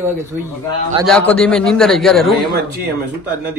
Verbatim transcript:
વાગે જોઈએ. આજે આખો દી મેં નીંદર જ ઘરે રૂમ એમ જ છીએ, અમે સુતા જ નથી.